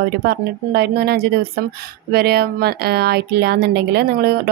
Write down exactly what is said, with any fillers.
അവർ പറഞ്ഞിട്ടുണ്ടായിരുന്നു, അഞ്ച് ദിവസം വരെ ആയിട്ടില്ല എന്നുണ്ടെങ്കിൽ നിങ്ങൾ